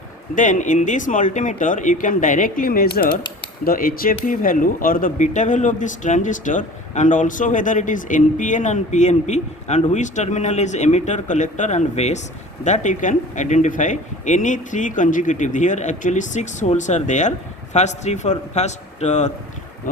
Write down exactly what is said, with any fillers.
Then in this multimeter you can directly measure the H F E value or the beta value of this transistor, and also whether it is N P N and P N P, and which terminal is emitter, collector and base, that you can identify any three consecutive. Here actually six holes are there. First three for first uh,